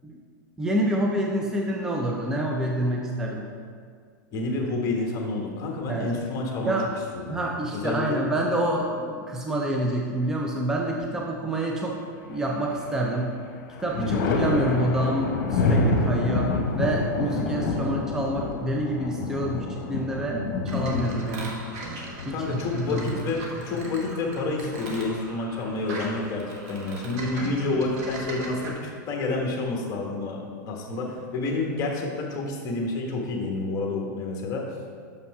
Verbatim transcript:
Yeni bir hobi edinseydin ne olurdu? Ne hobi edinmek isterdin? Yeni bir hobi edinsem ne olur? Kanka ben Evet. enstrüman çalmayı çok Ya istiyorum. ha işte aynen Özellikle ben de o kısma değinecektim biliyor musun? Ben de kitap okumayı çok yapmak isterdim. Kitap hiç okuyamıyorum. Odağım sürekli kayıyor ve müzik enstrümanı çalmak deli gibi istiyordum küçüklüğümde ve çalamıyordum yani. Hiç. kanka çok vakit ve çok vakit ve para istiyor bir enstrüman çalmayı öğrenmek gerçekten. Yani. Şimdi büyüyünce o vakitten sonra aslında küçükten gelen bir şey olması lazım bu aslında. Ve benim gerçekten çok istediğim şey çok iyi değilim bu arada okumaya mesela.